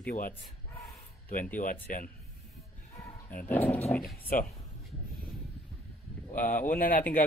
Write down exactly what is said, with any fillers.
twenty watts. twenty watts yan. Ano tayo? So, uh, una natin gagawin